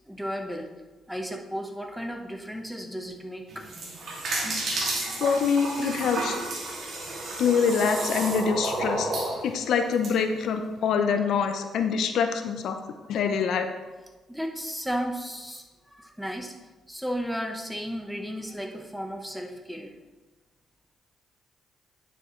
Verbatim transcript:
Enjoyable. I suppose. What kind of differences does it make? For me, it helps me relax and reduce stress. It's like a break from all the noise and distractions of daily life. That sounds nice. So you are saying reading is like a form of self care.